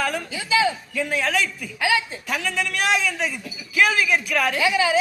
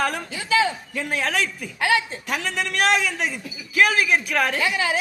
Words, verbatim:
என்னை அழைத்து தன்னந்தன்மையாக இந்த கேள்வி கேட்கிறாரு.